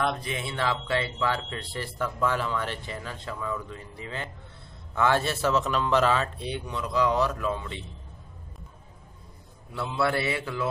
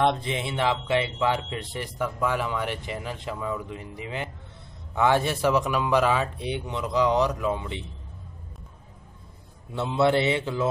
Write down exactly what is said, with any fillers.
आप जय हिंद। आपका एक बार फिर से इस्तकबाल हमारे चैनल शमा उर्दू हिंदी में। आज है सबक नंबर आठ, एक मुर्गा और लोमड़ी। नंबर एक,